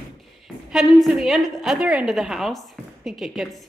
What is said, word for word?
Heading to the end of the other end of the house, I think it gets